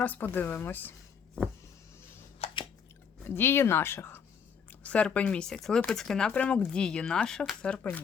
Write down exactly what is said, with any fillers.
Зараз подивимось. Дії наших. Серпень місяць. Липецький напрямок, дії наших, серпень